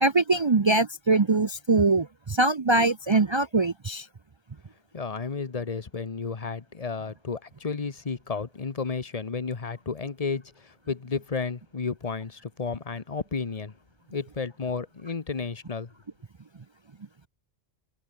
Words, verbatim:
Everything gets reduced to sound bites and outrage. Yeah, I miss the days when you had uh, to actually seek out information, when you had to engage with different viewpoints to form an opinion. It felt more international.